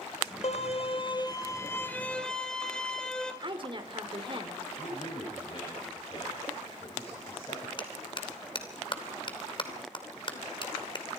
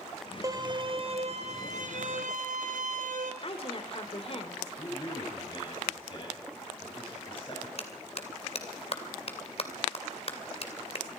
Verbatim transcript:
I do not comprehend.